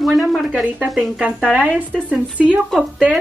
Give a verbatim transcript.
Buena Margarita, te encantará este sencillo cóctel